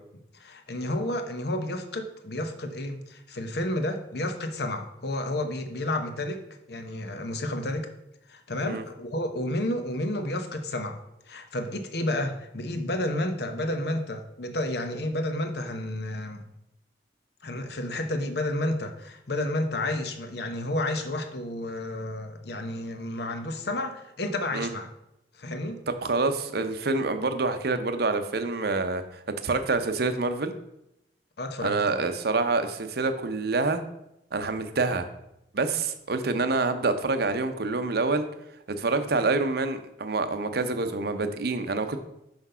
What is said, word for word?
ان هو ان هو بيفقد بيفقد ايه في الفيلم ده، بيفقد سمعه. هو هو بي بيلعب ميتاليك، يعني موسيقى ميتاليك، تمام. مم. وهو ومنه ومنه بيفقد سمعه. فبقيت ايه بقى، بقيت بدل ما انت بدل ما انت بتا يعني ايه بدل ما انت هن هن- في الحته دي، بدل ما انت بدل ما انت عايش، يعني هو عايش لوحده، آه، يعني ما عندوش سمع، انت بقى عايش مم. معاه. فاهمني؟ طب خلاص، الفيلم برضو هحكي لك برضو على فيلم. آه، انت اتفرجت على سلسلة مارفل؟ اه اتفرجت انا طبعا. الصراحة السلسلة كلها انا حملتها، بس قلت ان انا هبدأ اتفرج عليهم كلهم الاول. اتفرجت على ايرون مان، هما هما كذا جزء، هما بادئين. انا كنت